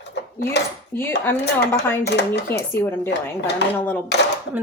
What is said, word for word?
You, you, I'm no, I'm behind you and you can't see what I'm doing, but I'm in a little, I'm in